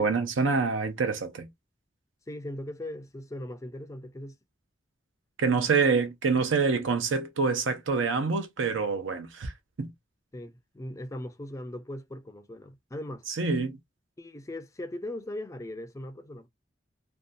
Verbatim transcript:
Bueno, suena interesante. Sí, siento que se, se suena más interesante que se... Que no sé, que no sé el concepto exacto de ambos, pero bueno, Sí, mm, estamos juzgando pues por cómo suena. Además, sí. y si, es, si a ti te gusta viajar y eres una persona